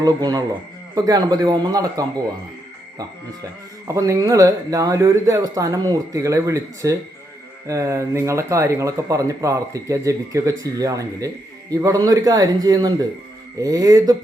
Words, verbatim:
ഉള്ള ഗുണമുള്ളൂ. ഇപ്പോൾ ഗണപതി ഹോമം നടക്കാൻ പോവാണ്. ആ മനസ്സിലായി. അപ്പം നിങ്ങൾ ലാലൂർ ദേവസ്ഥാന മൂർത്തികളെ വിളിച്ച് നിങ്ങളുടെ കാര്യങ്ങളൊക്കെ പറഞ്ഞ് പ്രാർത്ഥിക്കുക, ജപിക്കുകയൊക്കെ ചെയ്യുകയാണെങ്കിൽ ഇവിടെ നിന്നൊരു കാര്യം ചെയ്യുന്നുണ്ട്. ഏത്